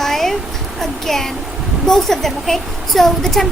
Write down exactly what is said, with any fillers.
Five again. Both of them, okay? So the temp